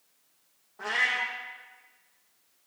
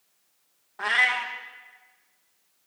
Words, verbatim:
(no speech)